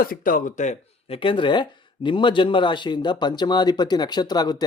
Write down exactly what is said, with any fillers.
ಸಿಗ್ತಾ ಹೋಗುತ್ತೆ. ಯಾಕೆಂದರೆ ನಿಮ್ಮ ಜನ್ಮರಾಶಿಯಿಂದ ಪಂಚಮಾಧಿಪತಿ ನಕ್ಷತ್ರ ಆಗುತ್ತೆ.